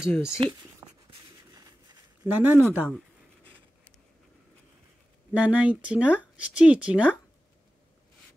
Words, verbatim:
じゅうし、ななの段、なないちが、しちいちが